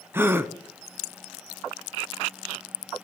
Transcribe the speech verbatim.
(no speech)